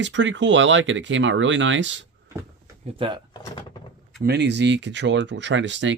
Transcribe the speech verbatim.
It's pretty cool. I like it. It came out really nice. Get that Mini Z controller. We're trying to snake